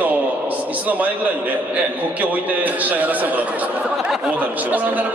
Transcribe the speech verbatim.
椅子の前ぐらいにね、国旗を置いて試合やらせてもらってました。大谷してます。